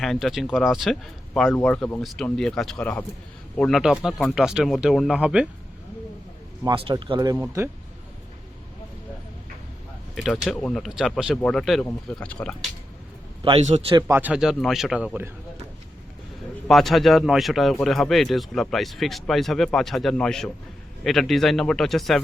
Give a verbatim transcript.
Hand touching করা আছে, pearl work এবং স্টোন দিয়ে কাজ করা হবে। ওড়নাটা আপনার কন্ট্রাস্টের মধ্যে ওড়না হবে, মাস্টার্ড কালারের মধ্যে। এটা হচ্ছে ওড়নাটা, চারপাশে বর্ডারটা এরকমভাবে কাজ করা। প্রাইস হচ্ছে পাঁচ হাজার নয়শো টাকা করে, পাঁচ হাজার নয়শো টাকা করে হবে এই ড্রেসগুলো প্রাইস। ফিক্সড প্রাইস হবে পাঁচ হাজার নয়শো। এটা ডিজাইন নম্বরটা হচ্ছে সেভেন